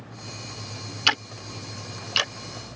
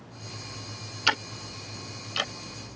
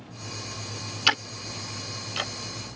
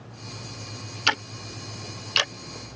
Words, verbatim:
(no speech)